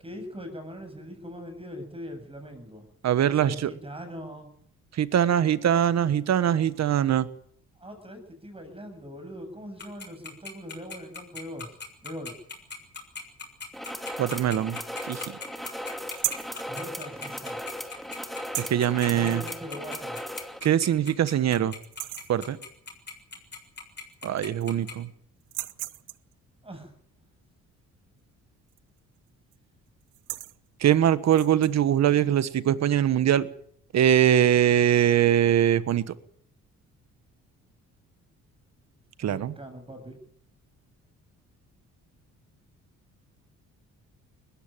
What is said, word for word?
¿Qué disco de Camarón es el disco más vendido de la historia del flamenco? A ver las yo. Gitano. Gitana, gitana, gitana, gitana. Ah, otra vez que estoy bailando, boludo. ¿Cómo se llaman los obstáculos de agua en el campo de golf? De golf. Watermelon. Easy. Es que ya me... ¿Qué significa señero? Fuerte. Ay, es único. ¿Qué marcó el gol de Yugoslavia que clasificó a España en el Mundial? Eh... Juanito. Claro.